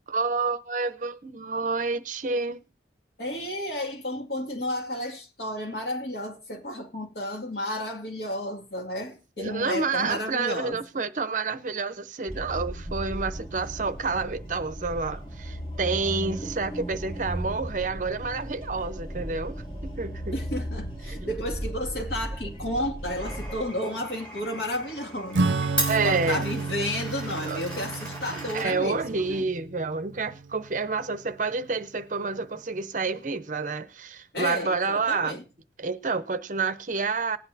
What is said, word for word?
Oi, boa noite. E aí, vamos continuar aquela história maravilhosa que você estava contando, maravilhosa, né? Que não Não, é tão mas pra mim não maravilhosa. foi tão maravilhosa assim, não. Foi uma situação calamitosa lá. Tensa, que pensei que ia morrer, agora é maravilhosa, entendeu? Depois que você está aqui, conta, ela se tornou uma aventura maravilhosa. Agora está É, vivendo, não, é meio que assustadora é mesmo, né? horrível. A única confirmação que você pode ter disso é que pelo menos eu consegui sair viva, né? Mas É, bora lá. exatamente. Então, continuar aqui a